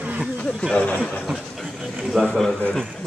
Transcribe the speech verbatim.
इंशाअल्लाह।